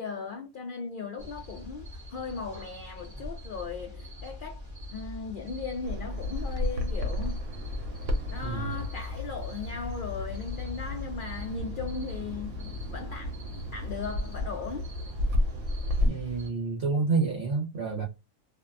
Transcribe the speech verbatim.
giờ á, cho nên nhiều lúc nó cũng hơi màu mè một chút, rồi cái cách um, diễn viên thì nó cũng hơi kiểu nó cãi lộn nhau rồi linh tinh đó, nhưng mà nhìn chung thì vẫn tạm tạm được, vẫn ổn. Ừ, tôi cũng thấy vậy á. Rồi bà